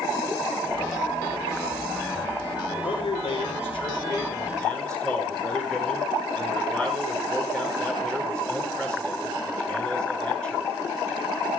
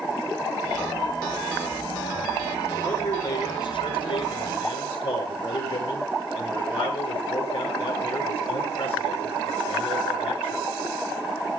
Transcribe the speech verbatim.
One year later, Church gave an advance call to Brother Denny, and the revival that broke out that winter was unprecedented in the annals of that church.